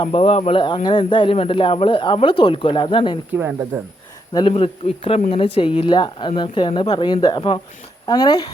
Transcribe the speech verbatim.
സംഭവം അവൾ അങ്ങനെ എന്തായാലും വേണ്ടില്ല, അവൾ അവൾ തോൽക്കുമല്ലോ, അതാണ് എനിക്ക് വേണ്ടത്. എന്നാലും വിക്രം ഇങ്ങനെ ചെയ്യില്ല എന്നൊക്കെയാണ് പറയുന്നത്. അപ്പോൾ അങ്ങനെ